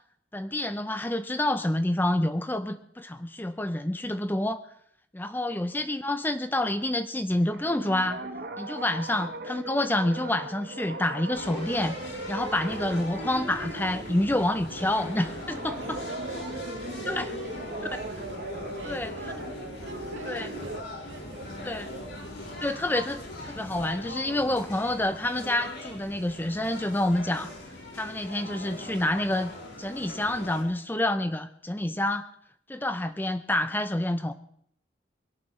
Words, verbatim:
本地人的话，他就知道什么地方游客不不常去，或者人去的不多。然后有些地方甚至到了一定的季节，你都不用抓，你就晚上，他们跟我讲，你就晚上去打一个手电，然后把那个箩筐打开，鱼就往里跳。然后对对对对对对，特别特特别好玩，就是因为我有朋友的，他们家住的那个学生就跟我们讲，他们那天就是去拿那个整理箱，你知道吗？就塑料那个整理箱，就到海边打开手电筒，